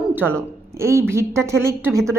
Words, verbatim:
চলো এই ভিড়টা ঠেলে একটু ভেতরে